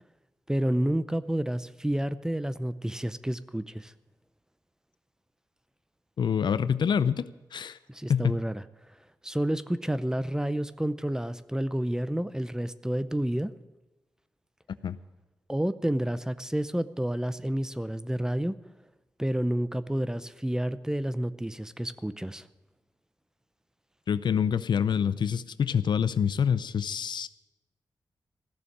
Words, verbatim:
pero nunca podrás fiarte de las noticias que escuches. Uh, a ver, repítela, repítela. Sí, está muy rara. Solo escuchar las radios controladas por el gobierno el resto de tu vida, Ajá. o tendrás acceso a todas las emisoras de radio, pero nunca podrás fiarte de las noticias que escuchas. Creo que nunca fiarme de las noticias que escucha todas las emisoras. Es